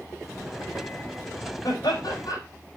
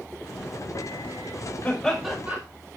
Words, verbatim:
(no speech)